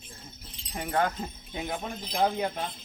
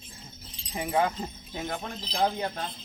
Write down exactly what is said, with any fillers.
எங்க எங்க அப்பனுக்கு காவியாத்தான்